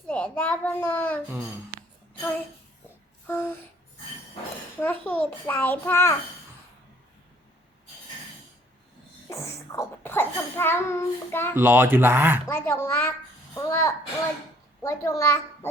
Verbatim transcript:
ได้ปะนะอืมมาหีบใส่ผ้าผัดทำทำกันรอจุฬารอจงรักรอรอรอจงรัก